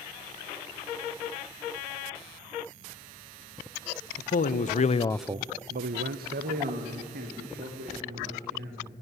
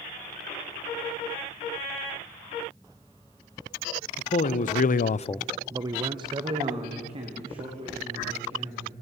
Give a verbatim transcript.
The pulling was really awful, but we went seven rounds.